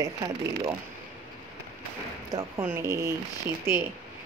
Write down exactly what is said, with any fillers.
দেখা দিল। তখন এই শীতে